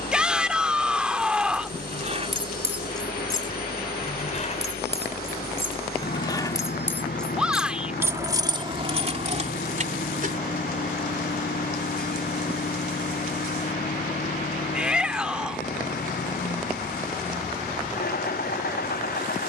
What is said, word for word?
(no speech)